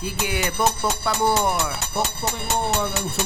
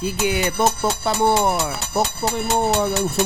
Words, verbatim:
Sige, pokpok pa more. Pokpokin mo hanggang